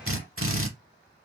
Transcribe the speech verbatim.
(no speech)